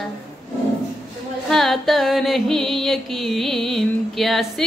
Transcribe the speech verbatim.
आता नहीं यकीन क्या